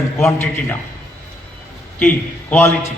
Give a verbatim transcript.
Quantity না, কি quality.